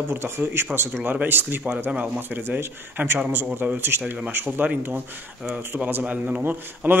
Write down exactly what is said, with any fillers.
Buradakı iş prosedurları və istilik barədə məlumat verəcəyik. Həmkarımız orada ölçü işləri ilə məşğuldular. İndi onu tutub alacam əlindən onu.